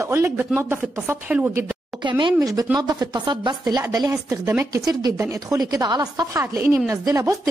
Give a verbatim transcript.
اقول لك بتنظف الطاسات حلو جدا، وكمان مش بتنظف الطاسات بس، لا ده ليها استخدامات كتير جدا. ادخلي كده على الصفحه هتلاقيني منزله بوست